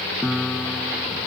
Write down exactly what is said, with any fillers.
(no speech)